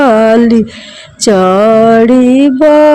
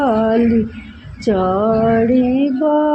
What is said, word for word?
चढ़िब।